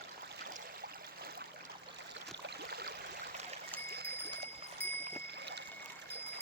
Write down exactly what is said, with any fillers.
(no speech)